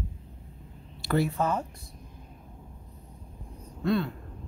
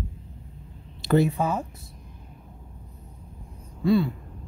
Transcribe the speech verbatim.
Gray fox? Mmm.